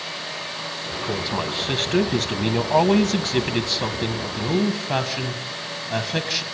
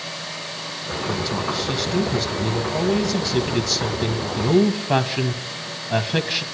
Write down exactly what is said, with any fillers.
Towards my sister, Mister Wheeler always exhibited something of an old-fashioned affection.